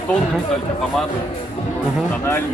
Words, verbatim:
Тон, угу. Только помаду, угу. Тональник.